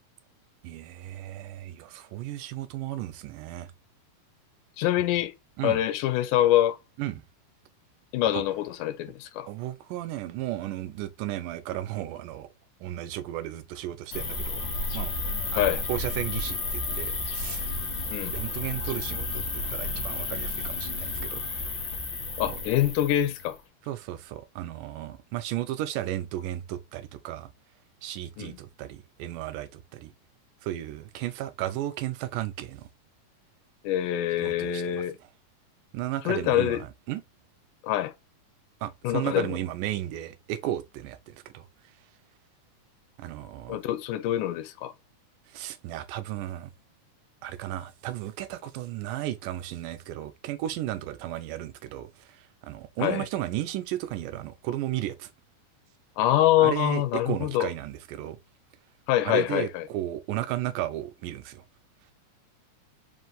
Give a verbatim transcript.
ええ、いや、そういう仕事もあるんですね。ちなみに、うん。あれ、翔平さんはうん。今はどあ、んなことされてるんですか？僕はね、もうあのずっとね、前からもうあの同じ職場でずっと仕事してんだけど、まあ、あのはい。放射線技師って言って、うん。レントゲン取る仕事って言ったら一番わかりやすいかもしれないですけど、あ、レントゲンですか？そうそうそう、あのーまあ仕事としてはレントゲン取ったりとか、うん。シーティー 取ったり、エムアールアイ 取ったり、そういう検査、画像検査関係の仕事をしてますえね。のー、そ中でれってあれで、も今、んはい。あ、のその中でも中でも、今メインでエコーっていうのやってるんですけど、あのあど、それどういうのですか？ーいや、多分、あれかな、多分受けたことないかもしれないですけど、健康診断とかでたまにやるんですけど、あの、女のはい。人が妊娠中とかにやるあの、子供見るやつ。あれ、ああ、なエコーのるほど。機械なんですけど、はいはいはいあれで、はい。こう、お腹の中を見るんですよ。